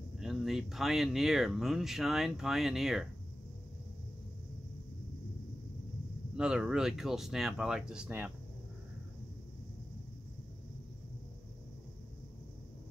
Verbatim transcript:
And the Pioneer, Moonshine Pioneer. Another really cool stamp. I like this stamp.